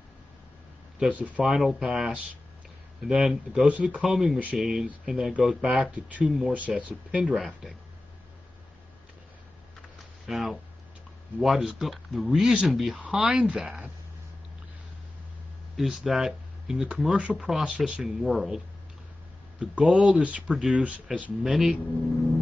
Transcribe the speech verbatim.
does the final pass, and then it goes to the combing machines, and then it goes back to two more sets of pin drafting. Now, what is go the reason behind that is that in the commercial processing world, the goal is to produce as many